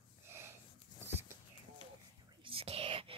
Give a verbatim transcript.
Scared. Are we scared?